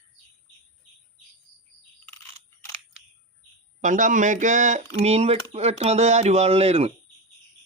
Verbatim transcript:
പണ്ട് അമ്മയൊക്കെ മീൻ വെട്ടുന്നത് അരിവാളിലായിരുന്നു.